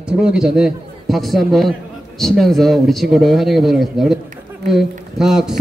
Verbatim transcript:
들어오기 전에 박수 한번 치면서 우리 친구를 환영해 보도록 하겠습니다. 우리 박수.